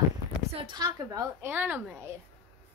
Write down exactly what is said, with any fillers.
So talk about anime.